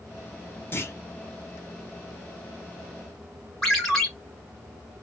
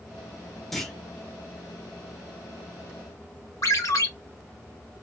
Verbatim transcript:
(no speech)